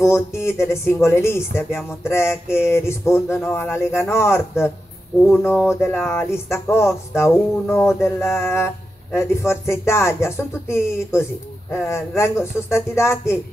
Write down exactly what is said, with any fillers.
voti delle singole liste. Abbiamo tre che rispondono alla Lega Nord, uno della lista Costa, uno del, eh, di Forza Italia, sono tutti così, eh, vengono, sono stati dati